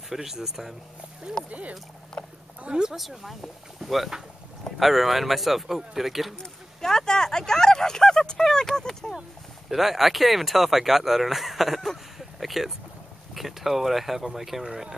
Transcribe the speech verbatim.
Footage this time. Please do. Oh, I'm supposed to remind you. What? I reminded myself. Oh, did I get him? Got that! I got it! I got the tail! I got the tail! Did I? I can't even tell if I got that or not. I can't, can't tell what I have on my camera right now.